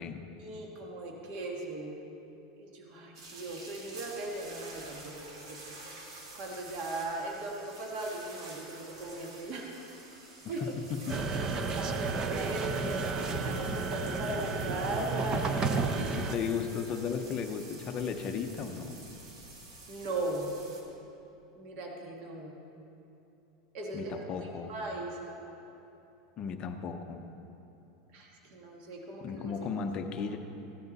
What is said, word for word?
네. y como de queso. Y yo, ay Dios, pero yo creo que ese no me lo tomé, porque cuando ya el domingo pasado yo dije, no, yo tengo que comer. ¿Te gusta? ¿Sos de los que le gusta echarle lecherita o no? No, mira que no. Eso A mí es muy tampoco. paisa. A mí tampoco. Es que no sé, como que no Como sé. con mantequilla.